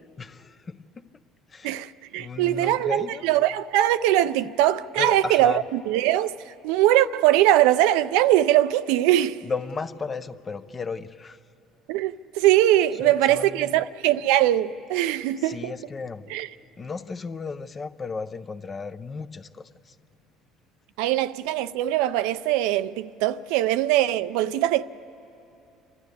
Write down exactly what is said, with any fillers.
Mm, ok. Literalmente lo veo cada vez que lo en TikTok, cada vez que lo veo Ajá. en videos, muero por ir a conocer el Tianguis de Hello Kitty. No más para eso, pero quiero ir. Sí, me Suena, suena parece que muy es bien. genial. Sí, es que no estoy seguro de dónde sea, pero has de encontrar muchas cosas. Hay una chica que siempre me aparece en TikTok que vende bolsitas de